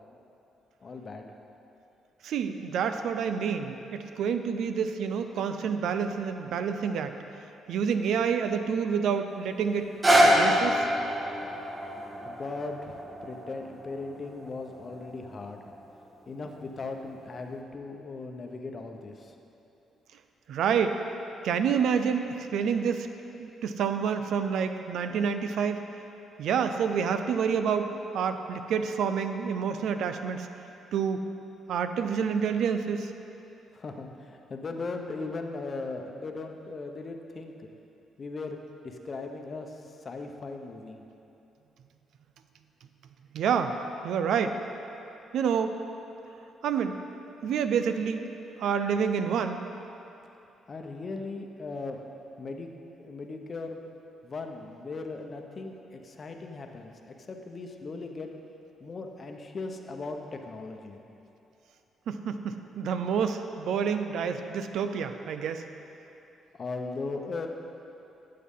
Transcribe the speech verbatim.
All bad. See, that's what I mean. It's going to be this, you know, constant balancing balancing act. Using A I as a tool without letting it replace us. But pretend parenting was already hard enough without having to uh, navigate all this. Right. Can you imagine explaining this to someone from like nineteen ninety-five? Yeah, so we have to worry about our kids forming emotional attachments to artificial intelligences. they don't even uh, they don't uh, they didn't think we were describing a sci-fi movie. Yeah, you're right. You know, I mean, we are basically are living in one. I really uh, medic- medicare one where nothing exciting happens except we slowly get more anxious about technology. The most boring dy- dystopia, I guess. Although uh,